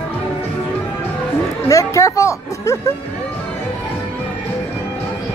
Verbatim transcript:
Nick, careful!